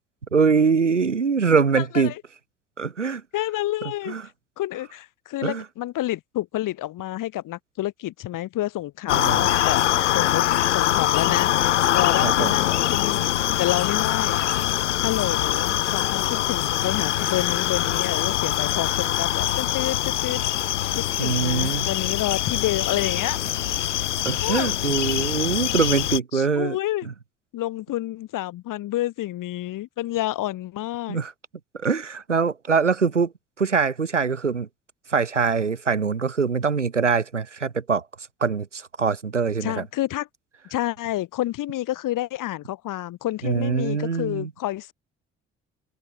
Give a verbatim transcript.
อุ๊ย โรแมนตนั่นเลิก ย แค่นั้นเลย คนอื่น คือแรก มันผลิต ถูกผลิตออกมาให้กับนักธุรกิจ ใช่ไหม เพื่อส่งข่าวว่าแบบส่งรถ ส่งของแล้วนะ รอไดค้รับผที่นั่นม ที่นี่ แต่เรานี่ไม่ ฮัลโหล บอกว่าคิดถึง ไปหาที่เบอร์นี้ เบอร์นี้ แล้วก็เสียงสาย พอคนรับแล้ว "ตื๊ด ๆ ๆ ๆ คิดอถึงนะ ืม วันนี้รอที่เดิม" อะไรอย่างเงี้ย โอ๊ย โอ้โฮ โรแมนติกเวอร์ อุ๊ย ลงทุน สามพัน เพื่อสิ่งนี้ ปัญญาอ่อนมาก แล้ว แล้ว แล้วคือผู้ ผู้ชาย ผู้ชายก็คือ ฝ่ายชาย ฝ่ายนู้นก็คือไม่ต้องมีก็ได้ใช่ไหม? แค่ไปบอก ส คอน ส คอลเซนเตอร์ใช่ใชไหม่ ครับ? คือถ้า ใช่ คนที่มีก็คือได้อ่านข้อความ คนทอืี่ไม่มีก็คือม คอย ส